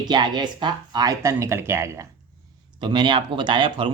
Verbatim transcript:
क्या आ गया, इसका आयतन निकल के आ गया। तो मैंने आपको बताया फॉर्मूला